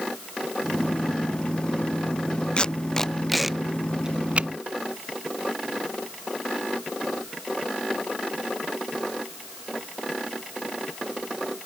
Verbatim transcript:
(no speech)